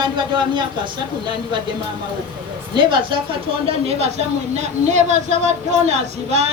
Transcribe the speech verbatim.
Nandibadde wa myaka asatu nandibadde maama we. Nebaza Katonda, nebaza mwenna, nebaza ba donors.